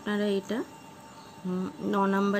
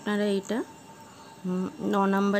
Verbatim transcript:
আপনারা এটা ন নাম্বার